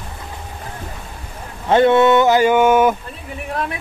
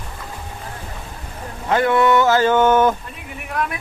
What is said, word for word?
Ayo, ayo.